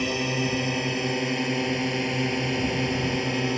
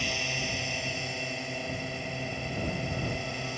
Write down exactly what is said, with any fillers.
(no speech)